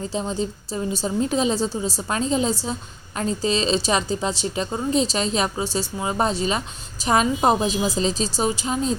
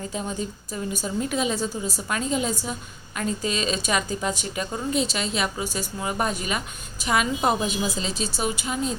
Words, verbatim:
त्यामध्ये चवीनुसार मीठ घालायचं, थोडंसं पाणी घालायचं आणि ते चार ते पाच शिट्ट्या करून घ्यायच्या. ह्या प्रोसेसमुळे भाजीला छान पावभाजी मसाल्याची चव छान येते.